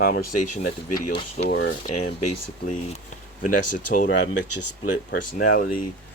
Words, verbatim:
conversation at the video store, and basically Vanessa told her I met your split personality.